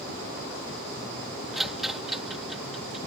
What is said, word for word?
(no speech)